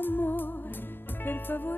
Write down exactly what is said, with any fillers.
Amor, per favore